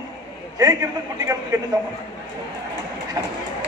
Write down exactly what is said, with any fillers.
ஜெயிக்கிறது குட்டிக்கிறதுக்கு என்ன சம்பந்தம்?